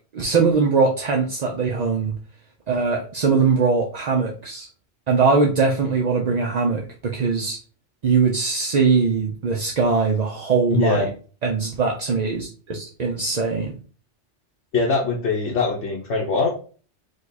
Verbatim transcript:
Some of them brought tents that they hung. Uh, some of them brought hammocks. And I would definitely want to bring a hammock because you would see the sky the whole yeah. night. And that to me is just insane. Yeah, that would be that would be incredible.